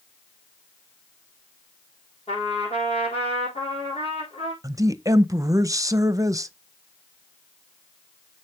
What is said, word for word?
The Emperor's service.